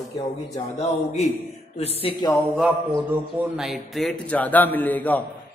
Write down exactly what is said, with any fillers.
क्या होगी, ज्यादा होगी, तो इससे क्या होगा, पौधों को नाइट्रेट ज्यादा मिलेगा।